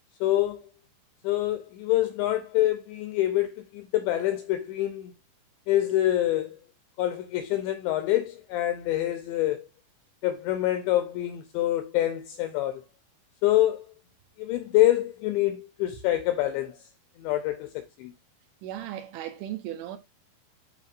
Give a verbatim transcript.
So, so he was not uh, being able to keep the balance between his uh, qualifications and knowledge and his uh, temperament of being so tense and all. So, even there, you need to strike a balance in order to succeed. Yeah, I, I think, you know,